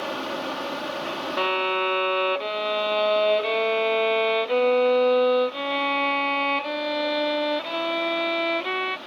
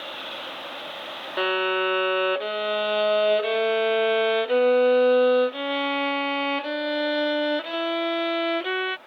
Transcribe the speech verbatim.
(no speech)